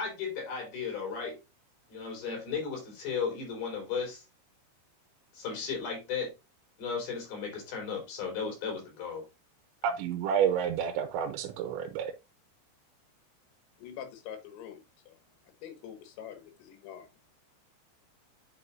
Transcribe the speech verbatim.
I get the idea though, right? You know what I'm saying? If a nigga was to tell either one of us some shit like that, you know what I'm saying? It's gonna make us turn up. So that was that was the goal. I'll be right, right back. I promise I'll go right back. We about to start the room, so I think Cool was started it because he gone.